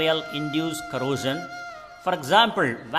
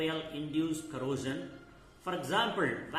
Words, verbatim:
induced corrosion. For example,